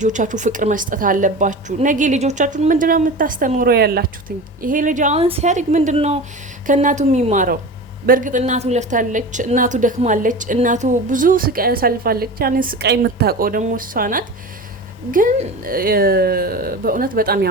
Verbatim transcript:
ልጆቻችሁ ፍቅር መስጠት አለባችሁ። ነገ ልጆቻችሁን ምንድነው የምታስተምረው ያላችሁት? ይሄ ልጅ አሁን ሲያድግ ምንድነው ከእናቱ የሚማረው? በእርግጥ እናቱ ለፍታለች፣ እናቱ ደክማለች፣ እናቱ ብዙ ስቃይ አሳልፋለች። ያንን ስቃይ የምታውቀው ደግሞ እሷ ናት። ግን በእውነት በጣም